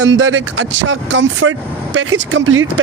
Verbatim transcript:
अंदर एक अच्छा कंफर्ट पैकेज कंप्लीट